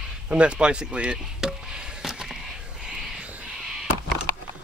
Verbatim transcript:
And that's basically it.